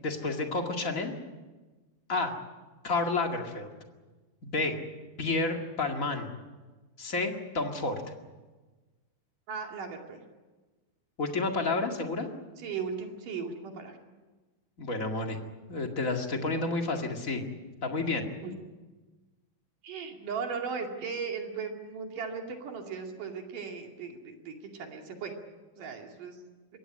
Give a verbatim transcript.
después de Coco Chanel? A. Karl Lagerfeld. B. Pierre Balmain. C. Tom Ford. Ah, Lagerfeld. Última palabra, ¿segura? Sí, última, sí, última palabra. Bueno, Moni, eh, te las estoy poniendo muy fáciles, sí. Está muy bien. No, no, no, es que él fue mundialmente conocido después de que, de, de de que Chanel se fue. O sea, eso es